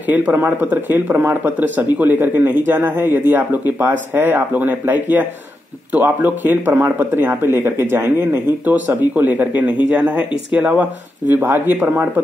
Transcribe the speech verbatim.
खेल प्रमाण पत्र, खेल प्रमाण पत्र सभी को लेकर के नहीं जाना है। यदि आप लोग के पास है, आप लोगों ने अप्लाई किया, तो आप लोग खेल प्रमाण पत्र यहाँ पे लेकर के जाएंगे, नहीं तो सभी को लेकर के नहीं जाना है। इसके अलावा विभागीय प्रमाण पत्र